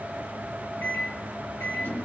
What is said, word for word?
(no speech)